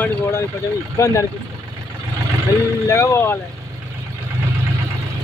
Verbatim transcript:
పోవడానికి కొంచెం ఇబ్బంది అనిపిస్తుంది, మెల్లగా పోవాలి.